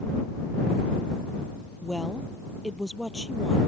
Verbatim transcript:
Well, it was what she wanted.